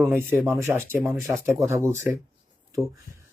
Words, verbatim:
হয়েছে, মানুষ আসছে, মানুষ রাস্তায় কথা বলছে। তো